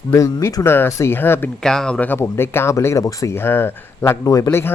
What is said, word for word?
หนึ่งมิถุนาสี่ห้าเป็นเก้านะครับผมได้เก้าเป็นเลขระบบสี่ห้าหลักหน่วยเป็นเลขห้า